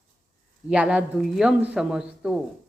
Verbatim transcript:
याला दुय्यम समजतो.